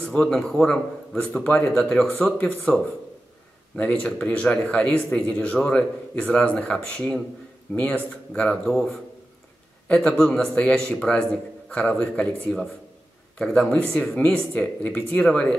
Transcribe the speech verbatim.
с водным хором выступали до трехсот певцов. На вечер приезжали хористы и дирижеры из разных общин, мест, городов. Это был настоящий праздник хоровых коллективов, когда мы все вместе репетировали